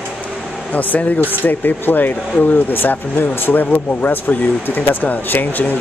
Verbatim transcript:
Now, San Diego State, they played earlier this afternoon, so they have a little more rest for you. Do you think that's going to change any